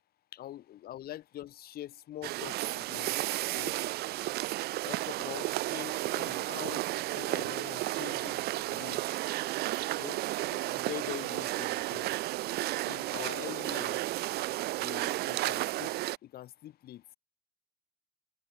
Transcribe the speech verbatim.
I would, I would like to just share small thoughts with you. First of all, fame can come and then fame can leave. Both are very, very different things. Fame or earning money, you, you can sleep you can sleep late.